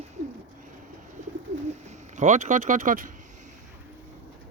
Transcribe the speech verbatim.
Chodź, chodź, chodź, chodź.